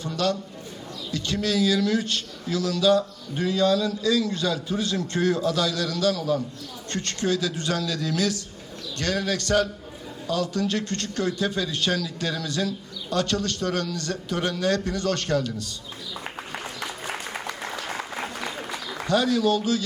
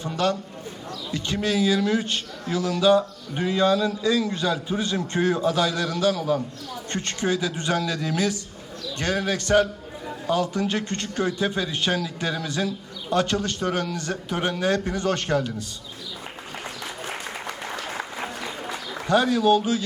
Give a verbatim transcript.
iki bin yirmi üç yılında dünyanın en güzel turizm köyü adaylarından olan Küçükköy'de düzenlediğimiz geleneksel altıncı Küçükköy Teferi şenliklerimizin açılış törenine hepiniz hoş geldiniz. Her yıl olduğu gibi